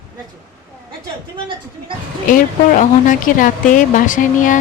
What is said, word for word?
এরপর অহনাকে রাতে বাসায় নিয়ে